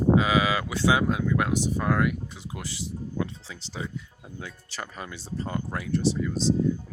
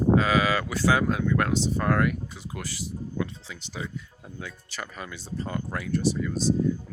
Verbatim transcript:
uh, with them, and we went on safari, because of course, wonderful thing to do. And the chap behind me is the park ranger, so he was